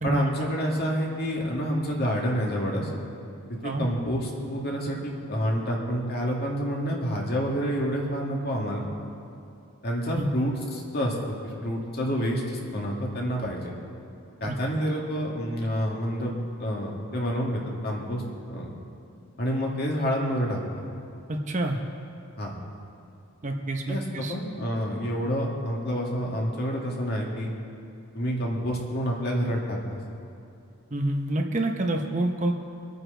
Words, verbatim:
पण हं. आमच्याकडे असं आहे, की ना आमचं गार्डन आहे जवळच. तिथे हां. कंपोस्ट वगैरेसाठी आणतात. पण त्या लोकांचं म्हणणं आहे, भाज्या वगैरे एवढे फार नको आम्हाला. त्यांचा फ्रुट्सचं असतं, की फ्रुटचा जो वेस्ट असतो ना, तो त्यांना पाहिजे. हं. त्याच्याने ते लोकं अ, म्हणजे अ, ते बनवून घेतात कंपोस्ट अ, आणि मग ते झाडांमध्ये टाकतात. अच्छा. हां. नक्कीच, ते असतं नक्कीच. पण अ, एवढं मतलब असं आमच्याकडे तसं नाही, की तुम्ही कंपोस्ट करून आपल्या घरात टाका असं. हं, हं. नक्की, नक्की. आता कोण कोण